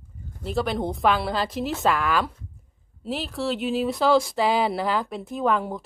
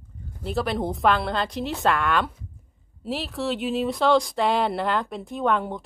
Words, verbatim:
นี่ก็เป็นหูฟังนะคะชิ้นที่สามนี่คือ universal stand นะคะเป็นที่วางมือ